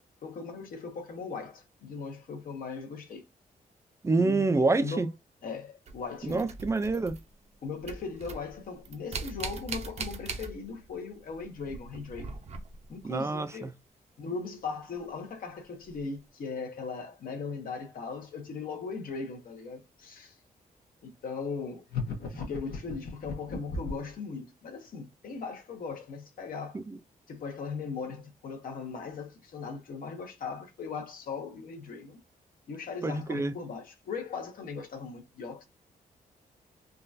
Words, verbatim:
O que eu mais gostei foi o Pokémon White. De longe foi o que eu mais gostei. Hum, White? Meu, é, White. Nossa, que maneiro. O meu preferido é o White, então nesse jogo o meu Pokémon preferido foi o, é o Heydragon, Heydragon. Nossa. No Ruby Sparks, eu, a única carta que eu tirei, que é aquela mega lendária e tal, eu tirei logo o Heydragon, tá ligado? Então, eu fiquei muito feliz, porque é um Pokémon que eu gosto muito. Mas assim, tem vários que eu gosto, mas se pegar, tipo, aquelas memórias de quando eu tava mais aficionado, que eu mais gostava, foi o Absol e o Heydragon. E o Charizard por baixo. O Rayquaza também gostava muito de Oxford.